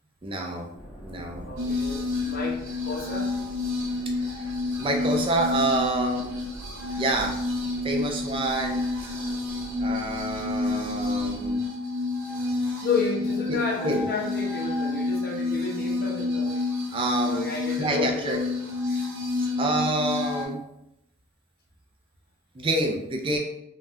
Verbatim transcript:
No, no. Mike Cosa? Mike Cosa, uh, yeah, famous one. Um, No, you just don't have, doesn't have to be famous one. You just have to give a name from the song. um, Okay, I can yeah, yeah, sure. Um, game, the game.